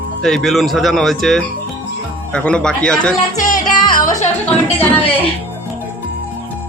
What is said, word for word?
এই বেলুন সাজানো হয়েছে, এখনো বাকি আছে। এটা অবশ্যই কমেন্টে জানাবে।